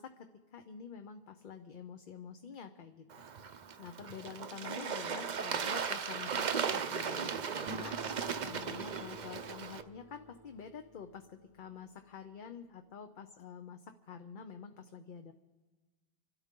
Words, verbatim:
ketika ini memang pas lagi emosi-emosinya kayak gitu. Nah, perbedaan utamanya adalah hatinya kan pasti beda tuh pas ketika masak harian atau pas, eee, masak karena memang pas lagi ada